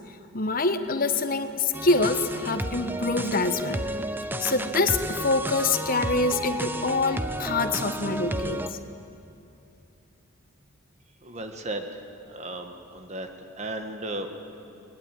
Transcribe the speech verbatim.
My listening skills have improved as well. So this focus carries into all parts of my routines. Well said um, on that. And uh,